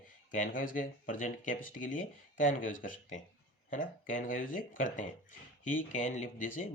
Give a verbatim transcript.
Can का use करें, present capacity के लिए कैन का यूज़ कर सकते हैं, है ना, कैन का यूज़ करते हैं। He can lift this